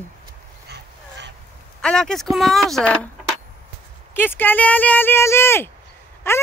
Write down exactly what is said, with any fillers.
Alors, qu'est-ce qu'on mange? Qu'est-ce qu'allez, allez, allez, allez!